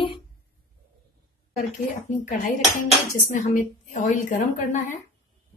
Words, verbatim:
करके अपनी कढ़ाई रखेंगे जिसमें हमें ऑयल गरम करना है।